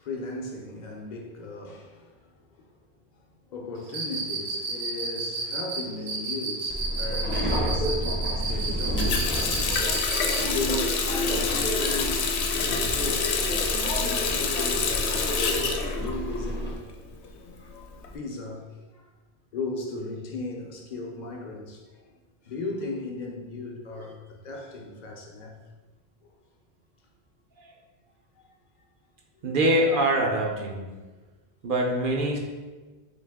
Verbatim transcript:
freelancing and big uh, opportunities is helping many youths earn such a stable visa rules to retain skilled migrants. Do you think Indian youth are adapting fast enough? They are adapting, but many